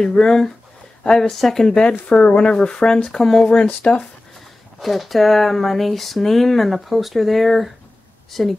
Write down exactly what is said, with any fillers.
room. I have a second bed for whenever friends come over and stuff. Got uh, my niece Neem and a poster there. Cindy